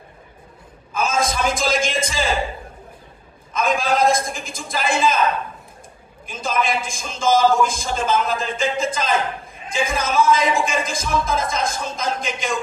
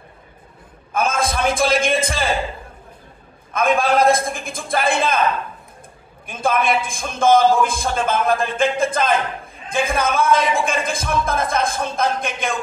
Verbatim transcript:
আমার স্বামী চলে গিয়েছে, আমি বাংলাদেশ থেকে কিছু চাই না, কিন্তু আমি একটি সুন্দর ভবিষ্যতে বাংলাদেশ দেখতে চাই, যেখানে আমার এই বুকের যে সন্তান আছে আর সন্তানকে কেউ